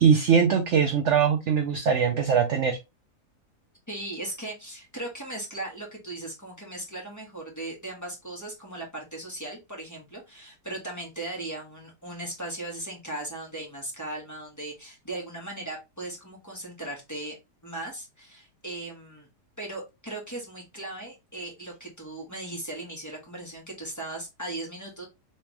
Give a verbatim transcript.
y siento que es un trabajo que me gustaría empezar a tener. Sí, es que creo que mezcla lo que tú dices, como que mezcla lo mejor de, de ambas cosas, como la parte social, por ejemplo, pero también te daría un, un espacio a veces en casa donde hay más calma, donde de alguna manera puedes como concentrarte más. Em, pero creo que es muy clave eh, lo que tú me dijiste al inicio de la conversación, que tú estabas a diez minutos